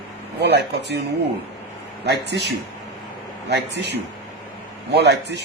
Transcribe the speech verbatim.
more like cotton wool, like tissue, like tissue, more like tissue.